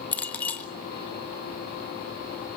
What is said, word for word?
(no speech)